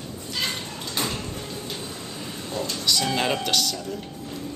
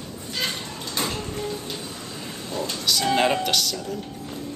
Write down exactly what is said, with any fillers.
Send that up to seven.